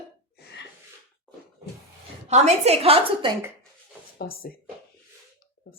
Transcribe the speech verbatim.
Haben wir jetzt einen zu denken? Was?